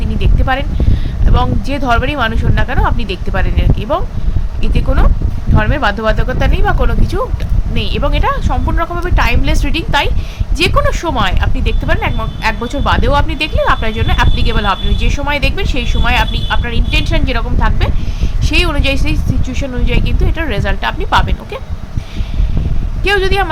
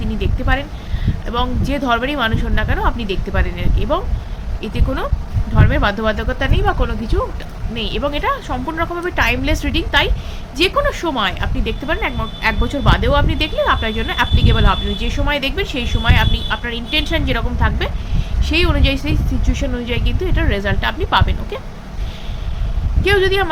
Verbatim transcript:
তিনি দেখতে পারেন, এবং যে ধর্মেরই মানুষ হন না কেন আপনি দেখতে পারেন আর কি। এবং এতে কোনো ধর্মের বাধ্যবাধকতা নেই বা কোনো কিছু নেই, এবং এটা সম্পূর্ণ রকমভাবে টাইমলেস রিডিং, তাই যে কোনো সময় আপনি দেখতে পারেন। এক এক বছর বাদেও আপনি দেখলেন আপনার জন্য অ্যাপ্লিকেবল হবে। যে সময় দেখবেন সেই সময় আপনি আপনার ইন্টেনশন যেরকম থাকবে সেই অনুযায়ী, সেই সিচুয়েশন অনুযায়ী কিন্তু এটার রেজাল্টটা আপনি পাবেন। ওকে, কেউ যদি